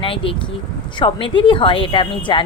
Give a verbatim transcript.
নাই দেখি, সব মেয়েদেরই হয় এটা আমি জানি।